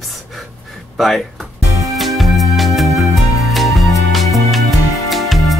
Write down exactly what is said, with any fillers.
Bye.